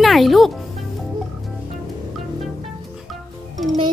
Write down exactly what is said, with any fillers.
ไหนลูก